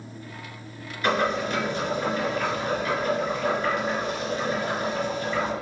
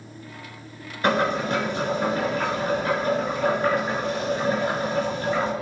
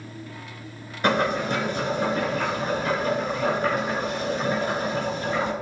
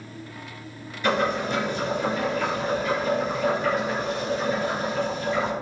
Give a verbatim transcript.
(no speech)